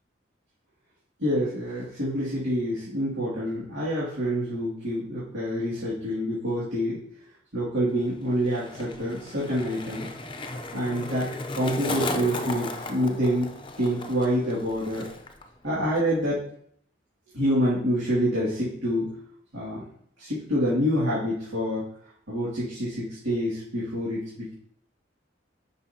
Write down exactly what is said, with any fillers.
Yes, uh, simplicity is important. I have friends who keep up, uh, recycling because the local bin only accept a certain item, and that complicates make them think twice about it. I, I read that human usually they stick to uh, stick to the new habits for about sixty-six days before it's be-